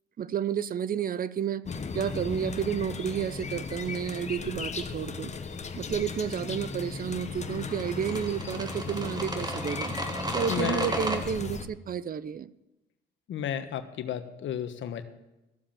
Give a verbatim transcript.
मतलब मुझे समझ ही नहीं आ रहा कि मैं क्या करूँ या फिर ये नौकरी ही ऐसे करता हूँ, नए आईडी की बात ही छोड़ दो। मतलब इतना ज़्यादा मैं परेशान हो चुका हूँ कि आइडिया ही नहीं मिल पा रहा, तो फिर मैं आगे कैसे बढ़ूँ? तो ये मैं मुझे कहीं न कहीं अंदर से खाए जा रही है। मैं आपकी बात अ, समझ